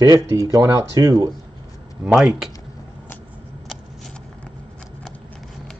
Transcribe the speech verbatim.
fifty going out to Mike.